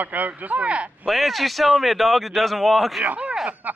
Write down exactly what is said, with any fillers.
Just Cora. Lance, you selling me a dog that doesn't walk? Yeah. Cora.